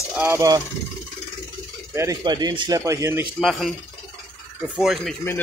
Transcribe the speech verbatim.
aber werde ich bei dem Schlepper hier nicht machen, bevor ich nicht mindestens